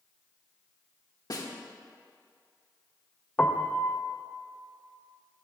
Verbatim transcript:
(no speech)